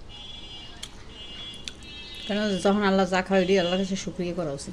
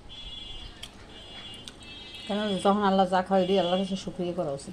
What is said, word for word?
কেন যখন আল্লাহ যা খাওয়াই আল্লাহর কাছে শুকরিয়া করা উচিত।